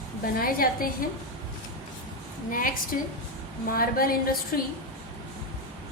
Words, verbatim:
बनाए जाते हैं। Next, marble industry